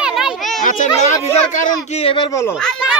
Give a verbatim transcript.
আচ্ছা না ভিজার কারণ কি এবার বলো।